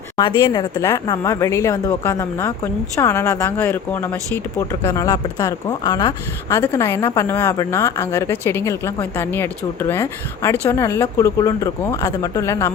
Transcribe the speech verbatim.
மதிய நேரத்தில் நம்ம வெளியில் வந்து உட்காந்தோம்னா கொஞ்சம் அனலாக தாங்க இருக்கும். நம்ம ஷீட்டு போட்டிருக்கறதுனால அப்படி தான் இருக்கும். ஆனால் அதுக்கு நான் என்ன பண்ணுவேன் அப்படின்னா, அங்கே இருக்க செடிங்களுக்கெலாம் கொஞ்சம் தண்ணி அடித்து விட்ருவேன். அடித்தோடனே நல்லா குளு குளுன்னு இருக்கும். அது மட்டும் இல்லை, நம்ம